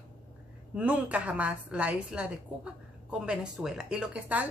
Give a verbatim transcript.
nunca jamás la isla de Cuba con Venezuela. Y lo que está